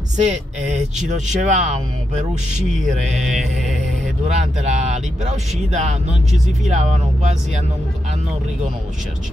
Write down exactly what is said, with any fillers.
se eh, ci docevamo per uscire eh, durante la libera uscita non ci si filavano quasi a non, a non riconoscerci.